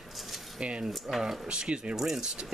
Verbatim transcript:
and uh, excuse me, rinsed